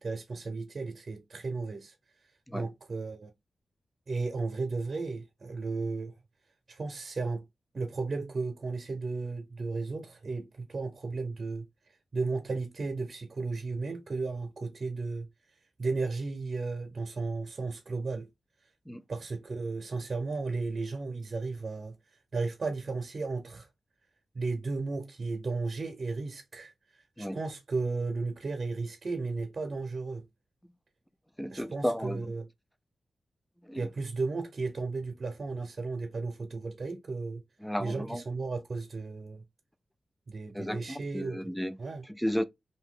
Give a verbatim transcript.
tes responsabilités, elle est très, très mauvaise. Ouais. Donc, euh, et en vrai de vrai, le, je pense que c'est un, le problème que, qu'on essaie de, de résoudre est plutôt un problème de, de mentalité, de psychologie humaine que un côté de, d'énergie, euh, dans son sens global. Mm. Parce que, sincèrement, les, les gens, ils arrivent à, n'arrivent pas à différencier entre les deux mots qui est danger et risque. Je Ouais. pense que le nucléaire est risqué, mais n'est pas dangereux. C'est Je tout pense ça. que il y a plus de monde qui est tombé du plafond en installant des panneaux photovoltaïques que des gens qui Largement. sont morts à cause de des, des Exactement. déchets ou euh, des- des... Ouais, Toutes les autres